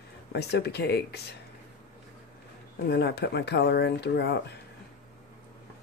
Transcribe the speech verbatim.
my soapy cakes. And then I put my color in throughout.